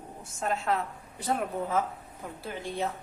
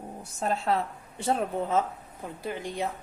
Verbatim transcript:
والصراحة جربوها وردوا عليا